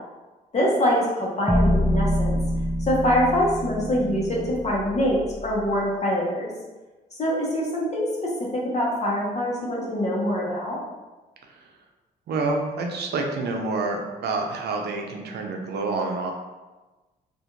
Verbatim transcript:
This light is called bioluminescence, so fireflies mostly use it to find mates or warn predators. So is there something specific about fireflies you want to know more about? Well, I'd just like to know more about how they can turn their glow on and off.